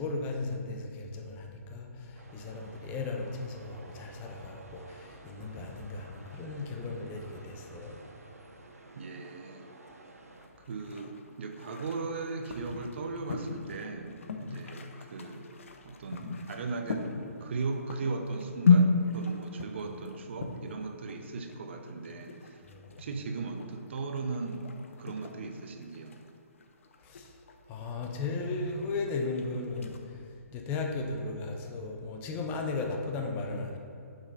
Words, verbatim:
부를 가진 상태에서 결정을 하니까 이 사람들이 에러를 청소하고 잘 살아가고 있는가 아닌가 하는 그런 결론을 내리게 됐어요. 예. 그 이제 과거의 기억을 떠올려 봤을 때 이제 그 어떤 아련하게 그리워, 그리웠던 순간 또는 뭐 즐거웠던 추억 이런 것들이 있으실 것 같은데 혹시 지금 어떤 떠오르는 그런 것들이 있으신지요? 아, 제일 후회되는 거는 이제 대학교 들어가서 뭐 지금 아내가 나쁘다는 말은